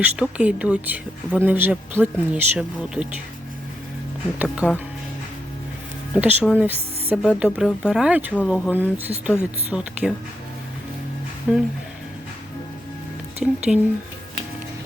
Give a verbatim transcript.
Штуки йдуть, вони вже плотніше будуть. Ось така. Те, що вони в себе добре вбирають вологу, ну це сто відсотків. Тінь-тінь.